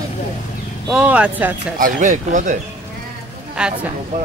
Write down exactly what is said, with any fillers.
ও আচ্ছা আচ্ছা আসবে একটু বাদে আচ্ছা